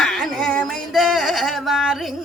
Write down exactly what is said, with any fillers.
வாருங்க